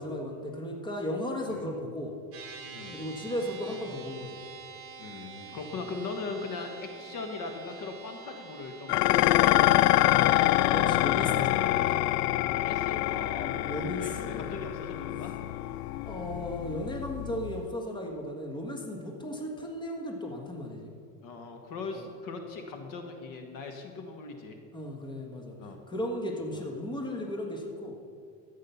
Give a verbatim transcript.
마지막에 봤는데 그러니까 영화관에서 그걸 보고 그리고 집에서도 한 번 더 본 거죠. 음, 그렇구나. 그럼 너는 그냥 액션이라든가 그런 판타지물을 좀 연애 감정이 없어서 그런가? 어, 연애 감정이 없어서라기보다는 로맨스는 보통 슬픈 내용들도 많단 말이지. 어, 그럴, 그렇지. 감정은 이게 나의 심금을 울리지. 어, 그래, 맞아. 어. 그런 게 좀 싫어. 눈물 흘리고 이런 게 싫고